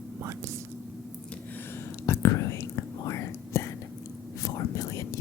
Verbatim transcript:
months, accruing more than four million